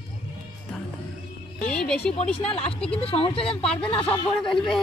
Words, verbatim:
এই বেশি করিস না, লাস্টে কিন্তু সমস্যা পারবে না, সব ভরে ফেলবে।